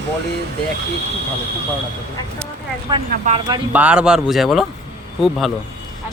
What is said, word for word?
বলে দেখে খুব ভালো, খুব ভালো লাগতো। একটা কথা একবার না বারবারই বারবার বোঝায় বলো, খুব ভালো।